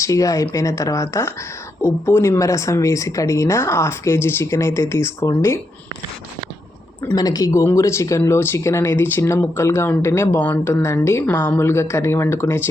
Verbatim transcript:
మంచిగా అయిపోయిన తర్వాత ఉప్పు నిమ్మరసం వేసి కడిగిన హాఫ్ కేజీ చికెన్ అయితే తీసుకోండి. మనకి గోంగూర చికెన్లో చికెన్ అనేది చిన్న ముక్కలుగా ఉంటేనే బాగుంటుందండి. మామూలుగా కర్రీ వండుకునే